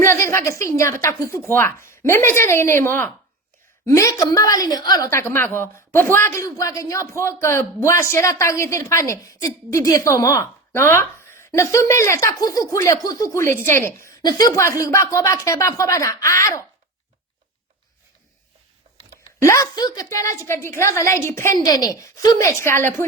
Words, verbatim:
那这个新娘不打苦苏夸，妹妹在那呢嘛，每个妈妈里呢二老大个妈个，不不阿个路不阿个娘婆个，不阿写了大个在盘呢，这这这什么？喏，那孙妹来打苦苏苦来苦苏苦来就在呢，那孙不阿个路把搞把开把破把那啊了。老孙个带了这个地，老子来的pendant呢，孙妹去干了。